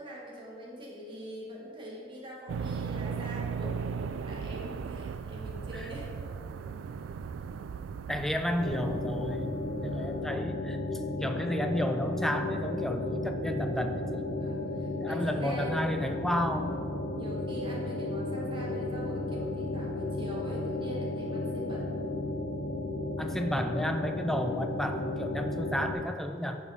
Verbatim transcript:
Này bây giờ bên chị thì vẫn thấy Vitafoamy là da của là em em mình chơi đấy. Tại vì em ăn nhiều rồi nên là em thấy kiểu cái gì ăn nhiều nó cũng chán ấy, giống kiểu cái cận biên dần dần ấy chị. Ừ. Ăn lần một lần hai thì thấy wow. Nhiều khi ăn được những món sang sang thì sau rồi kiểu thi thoảng buổi chiều ấy tự nhiên lại thèm ăn xiên bẩn. Ăn xiên bẩn với ăn mấy cái đồ ăn vặt kiểu nem chua rán thì các thứ nhỉ.